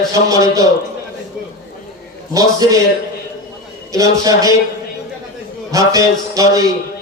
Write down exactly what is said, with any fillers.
সম্মানিত মসজিদের ইমাম সাহেব হাফেজ কারি